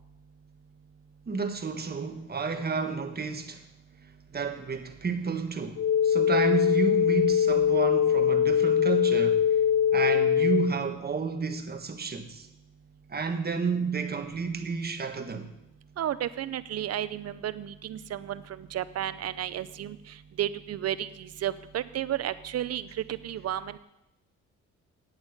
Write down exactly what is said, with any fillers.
That's so true. I have noticed that with people too. Sometimes you meet someone from a different culture and you have all these assumptions, and then they completely shatter them. Oh, definitely. I remember meeting someone from Japan and I assumed they to be very reserved, but they were actually incredibly warm and